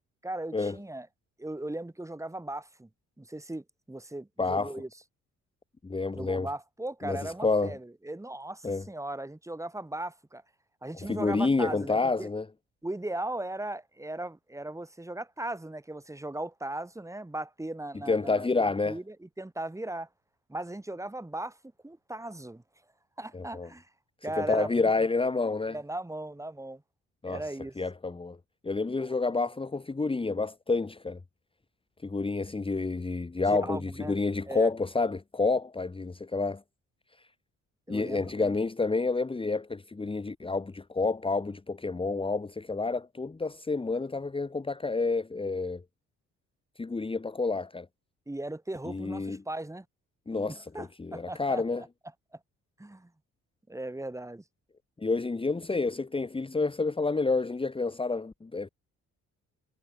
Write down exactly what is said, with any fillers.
Cara, eu é. tinha... Eu, eu lembro que eu jogava bafo. Não sei se você bafo. jogou isso. Lembro, jogou lembro. Bafo. Pô, cara, Nas era escolas. uma febre. Nossa é. senhora, a gente jogava bafo, cara. A gente não jogava tazo, tazo, né? né? O ideal era, era, era você jogar tazo, né? Que é você jogar o tazo, né? Bater na... E na, tentar na virar, né? E tentar virar. Mas a gente jogava bafo com tazo. É, você cara, tentava virar ele na mão, né? É, na mão, na mão. Nossa, era isso. Que época boa. Eu lembro de jogar bafo com figurinha, bastante, cara. Figurinha assim de, de, de, de álbum, álbum, de figurinha né? de é. copo, sabe? Copa, de não sei o que lá. E antigamente também, eu lembro de época de figurinha de álbum de Copa, álbum de Pokémon, álbum não sei o que lá, era toda semana eu tava querendo comprar é, é, figurinha pra colar, cara. E era o terror pros E, nossos pais, né? nossa, porque era caro, né? É verdade. E hoje em dia, eu não sei, eu sei que tem filho, você vai saber falar melhor. Hoje em dia a criançada é